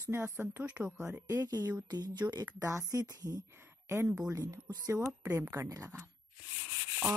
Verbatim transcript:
उसने असंतुष्ट होकर एक युवती जो एक दासी थी एन बोलिन, उससे वह प्रेम करने लगा।